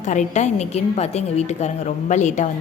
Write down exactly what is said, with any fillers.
கரெக்டாக இன்றைக்கின்னு பார்த்து எங்கள் வீட்டுக்காரங்க ரொம்ப லேட்டாக வந்து